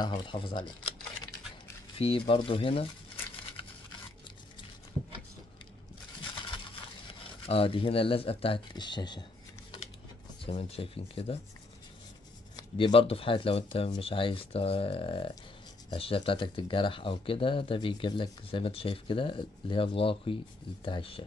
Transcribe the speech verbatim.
بتحافظ عليه. في برضو هنا اه دي هنا اللزقه بتاعت الشاشه زي ما انتم شايفين كده. دي برضو في حالة لو انت مش عايز الشاشة بتاعتك تتجرح او كده، ده بيجيب لك زي ما انت شايف كده اللي هي الواقي بتاع الشاشة.